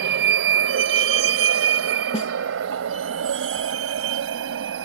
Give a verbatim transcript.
(no speech)